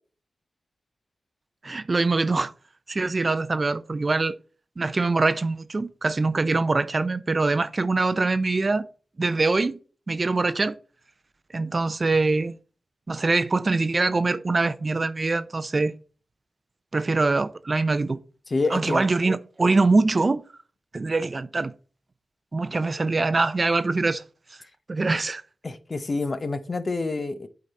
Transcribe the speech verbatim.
Lo mismo que tú. Sí o sí, la otra está peor, porque igual no es que me emborrachen mucho, casi nunca quiero emborracharme, pero además que alguna otra vez en mi vida, desde hoy, me quiero emborrachar, entonces no estaría dispuesto ni siquiera a comer una vez mierda en mi vida, entonces prefiero la misma que tú. Sí, es Aunque que igual yo orino, orino mucho, tendría que cantar muchas veces al día. Nada, ya igual prefiero eso. Prefiero eso. Es que sí, ima- imagínate,